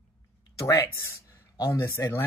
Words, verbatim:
threats on this Atlanta